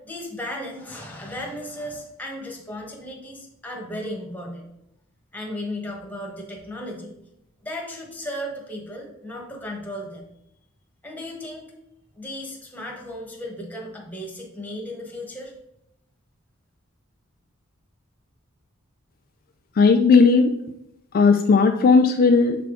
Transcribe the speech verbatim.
These balance, awarenesses, and responsibilities are very important. And when we talk about the technology, that should serve the people, not to control them. And do you think these smart homes will become a basic need in the future? I believe uh, smartphones will